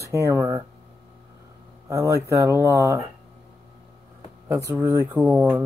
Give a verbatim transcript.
hammer. I like that a lot. That's a really cool one.